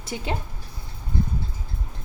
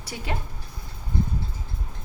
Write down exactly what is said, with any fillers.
ठीक है।